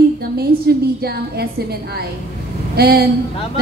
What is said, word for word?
the mainstream media ang S M N I. And